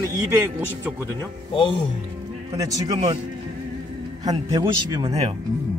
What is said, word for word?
이백오십 줬거든요. 어우. 근데 지금은 한 백오십이면 해요. 음.